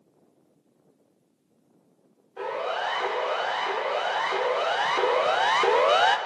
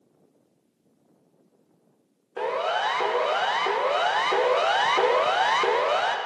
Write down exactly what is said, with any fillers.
(no speech)